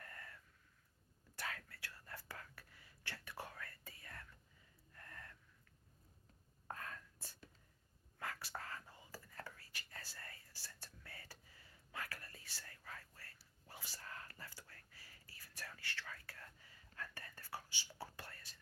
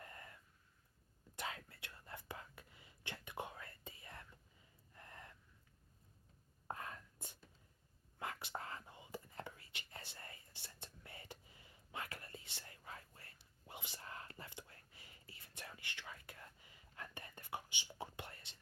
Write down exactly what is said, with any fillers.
Um, Tyrick Mitchell at left back, Cheick Doucouré at D M, um, and Max Arnold and Eberechi Eze at centre mid, Michael Olise right wing, Wilf Zaha left wing, even Tony striker, and then they've got some good players in